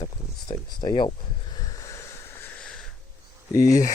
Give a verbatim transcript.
так он стоял. И